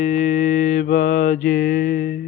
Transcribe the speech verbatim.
বাজে।